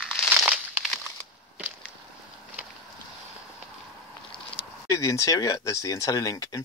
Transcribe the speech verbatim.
To the interior, there's the IntelliLink